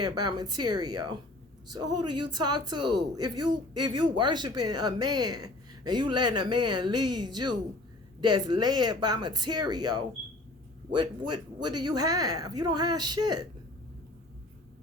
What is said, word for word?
by material. So who do you talk to? If you if you worshiping a man and you letting a man lead you that's led by material, what what what do you have? You don't have shit.